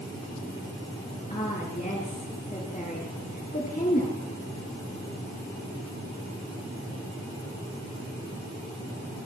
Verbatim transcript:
Ah, yes, said Fairy, the peanut.